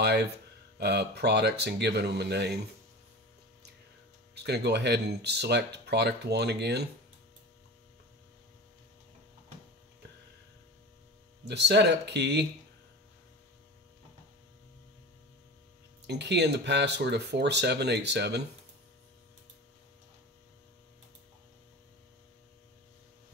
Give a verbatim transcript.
five uh, products and giving them a name. Just going to go ahead and select product one again. The setup key, and key in the password of four seven eight seven.